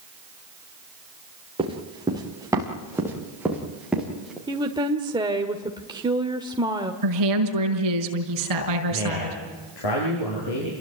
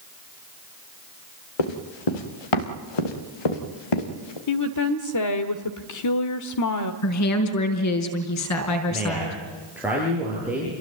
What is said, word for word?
He would then say with a peculiar smile, her hands were in his when he sat by her Man, side. Try me one day.